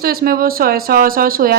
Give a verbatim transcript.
तो इसमें वो सोया सॉस और सोया